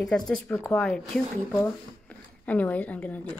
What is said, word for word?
because this required two people. Anyways, I'm gonna do